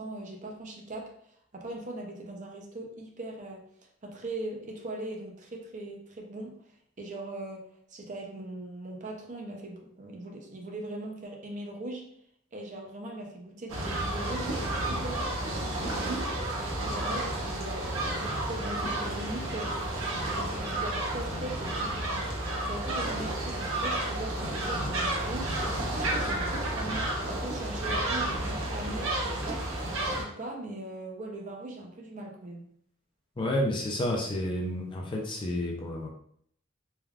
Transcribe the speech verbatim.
j'ai pas franchi le cap. Après, une fois, on avait été dans un resto hyper, euh, enfin, très étoilé, donc très, très, très bon. Et genre, euh, c'était avec mon, mon patron, il m'a fait, go- il voulait, il voulait vraiment me faire aimer le rouge. Et genre, vraiment, il m'a fait goûter des, des choses que je kiffais pas du tout. Et vraiment, c'était c'était trop bon. Et limite, euh, je me suis genre presque, ça a été comme une actrice du truc, tu vois, quand tu vois, c'est du rouge. Et j'ai trop aimé. Après, sur le rouge, j'ai vraiment aimé, je sais pas, ou pas, mais euh, ouais, le vin rouge, j'ai un peu du mal quand même. Ouais, mais c'est ça, c'est en fait c'est bon,